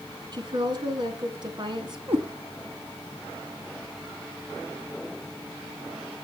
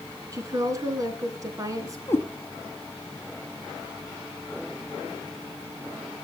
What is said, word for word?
She curled her lip with defiant scorn.